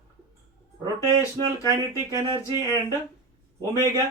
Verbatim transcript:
rotational kinetic energy and omega.